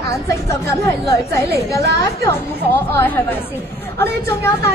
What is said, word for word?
顏值就梗係女仔嚟㗎啦，咁可愛係咪先？我哋仲有大